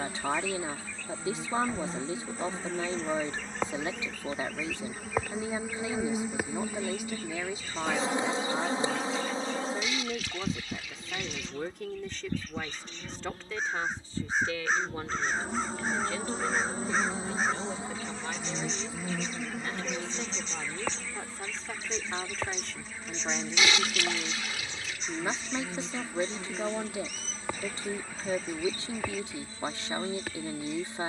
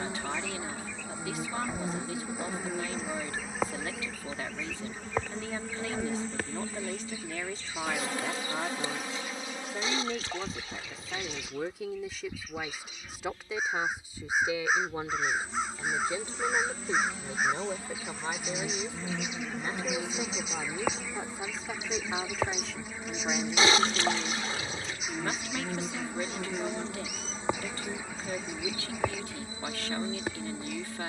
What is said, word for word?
tidy enough, but this one was a little off the main road, selected for that reason, and the uncleanness was not the least of Mary's trials that hard night. So unique was it that the sailors working in the ship's waist stopped their tasks to stare in wonderment, and the gentlemen on the poop made no effort to hide their amusement. The matter was settled by mute but satisfactory arbitration, and Brandon continued, "You must make yourself ready to go on deck, but to her bewitching beauty by showing it in a new face."